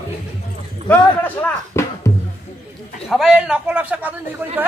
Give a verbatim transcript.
সবাই নকল ব্যবসা কতদিন ধরে করি